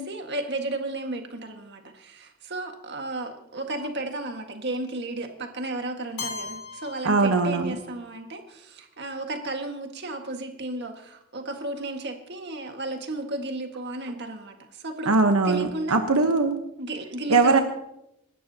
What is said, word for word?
Vegetable name పెట్టుకుంటారు అనమాట. So ఒకరిని పెడతాం అనమాట గేమ్కి లీడ్, పక్కన ఎవరో ఒకరు ఉంటారు కదా. సో వాళ్ళని పెట్టి ఏం చేస్తాము అంటే ఒకరి కళ్ళు మూచి ఆపోజిట్ టీంలో ఒక ఫ్రూట్ నేమ్ చెప్పి వాళ్ళు వచ్చి ముక్కు గిల్లిపో అని అంటారు అనమాట. సో అప్పుడు తెలియకుండా అప్పుడు గిల్లుతారు. ఎవరు